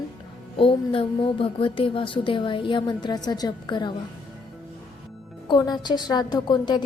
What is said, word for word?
ओम नमो भगवते वासुदेवाय या मंत्राचा जप करावा. कोणाचे श्राद्ध कोणत्या